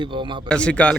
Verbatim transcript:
ਬਹੁਤ ਸਤਿ ਸ਼੍ਰੀ ਅਕਾਲ